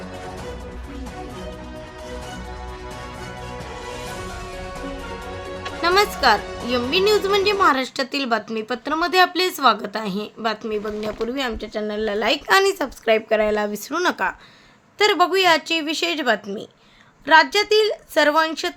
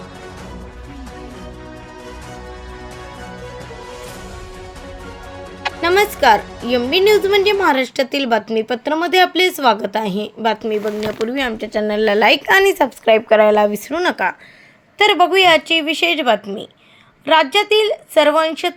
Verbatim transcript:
नमस्कार, एम बी न्यूज म्हणजे महाराष्ट्रातील बातमीपत्रामध्ये आपले स्वागत आहे। बातमी बघण्यापूर्वी आमच्या चॅनलला लाईक आणि सबस्क्राईब करायला विसरू नका। तर बघूया आजची विशेष बातमी। राज्यातील सर्व अंश